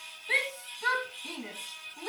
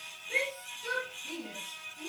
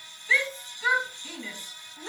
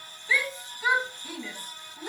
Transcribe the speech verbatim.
(no speech)